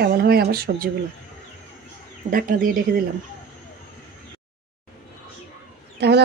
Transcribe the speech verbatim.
এমন হয় আমার সবজিগুলো। ঢাকনা দিয়ে রেখে দিলাম। তাহলে